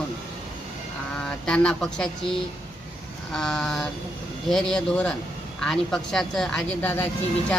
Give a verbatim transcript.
त्यांना पक्षाची ध्येय धोरण आणि पक्षाचं अजितदादाची विचार